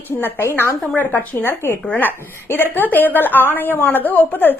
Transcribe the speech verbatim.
சின்னத்தை நாம் தமிழர் கட்சியினர் கேட்டுள்ளனர். இதற்கு தேர்தல் ஆணையமானது ஒப்புதல்